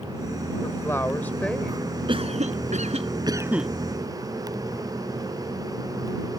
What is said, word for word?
The flowers fade.